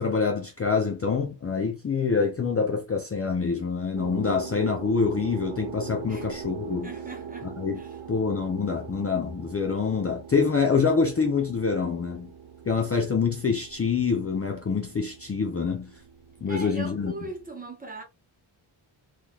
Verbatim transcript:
trabalhado de casa, então aí que, aí que não dá para ficar sem ar mesmo, né? Não, não dá. Sair na rua é horrível, eu tenho que passear com o meu cachorro. Aí, pô, não, não dá, não dá, não. Do verão não dá. Teve uma, eu já gostei muito do verão, né? Porque é uma festa muito festiva, uma época muito festiva, né? Mas É, hoje em eu dia. curto uma praia.